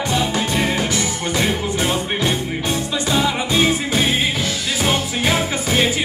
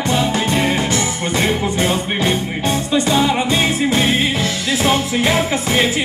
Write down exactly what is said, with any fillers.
Сквозь дырку звезды видны с той стороны земли. Здесь солнце ярко светит.